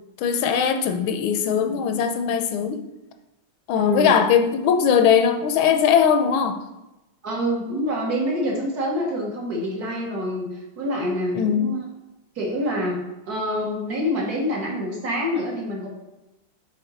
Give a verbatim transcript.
Tôi sẽ chuẩn bị sớm rồi ra sân bay sớm. Ờ, với cả Ừ. cái book giờ đấy nó cũng sẽ dễ hơn đúng không? Ờ, đúng rồi, đi mấy cái giờ sớm sớm nó thường không bị delay rồi, với lại là Ừ. cũng kiểu là ờ, nếu như mà đến Đà Nẵng buổi sáng nữa thì mình cũng